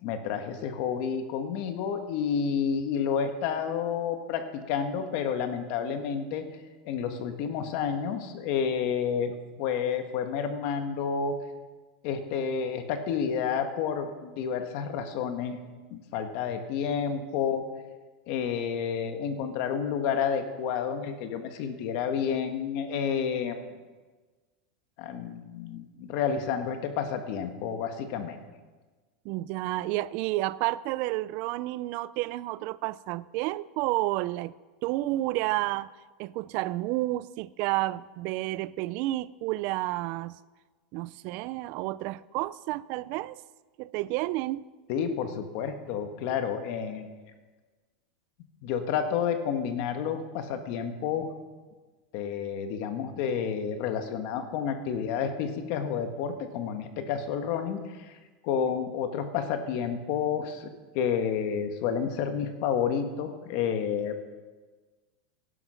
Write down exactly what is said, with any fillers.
Me traje ese hobby conmigo y, y lo he estado practicando, pero lamentablemente en los últimos años eh, fue, fue mermando este, esta actividad por diversas razones, falta de tiempo, eh, encontrar un lugar adecuado en el que yo me sintiera bien eh, an- realizando este pasatiempo, básicamente. Ya, y, y aparte del running, ¿no tienes otro pasatiempo? Lectura, escuchar música, ver películas, no sé, otras cosas tal vez que te llenen. Sí, por supuesto, claro. Eh, yo trato de combinar los pasatiempos, de, digamos, de, relacionados con actividades físicas o deporte, como en este caso el running, con otros pasatiempos que suelen ser mis favoritos. Eh,